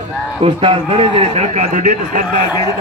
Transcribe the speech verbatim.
उस्ताद बड़े दड़का दड़े तो सरदार